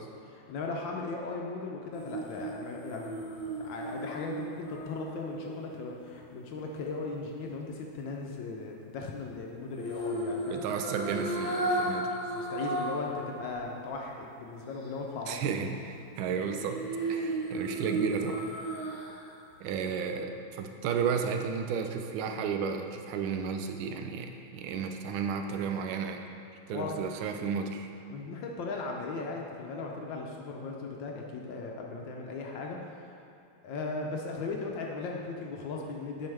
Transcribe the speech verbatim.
انما لو هعمل اي اي موديل وكده فلا لا يعني دي حاجه ممكن تتطرد فيها من شغلك من شغلك كاي اي انجينير لو انت سبت ناس تدخل الموديل اي اي يعني يتاثر جامد في الموديل مستحيل اللي هو انت تبقى متوحد بالنسبه لهم اللي هو صعب. ايوه بالظبط يعني مشكله كبيره طبعا. آه فتضطر بقى ساعتها ان انت تشوف لها حل بقى تشوف حل للناس دي يعني يا اما تتعامل معاها بطريقه معينه تقدر تدخلها في الموديل من ناحيه الطريقه العمليه يعني في الغالب هترجع للسوبرفايزر بتاعك اكيد قبل ما تعمل اي حاجه. آه بس اغلبيه الوقت هتعملها كليكنج وخلاص بالميديا